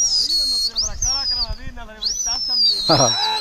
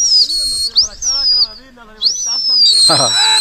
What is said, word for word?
Ahí cuando te atracara, que la vi, la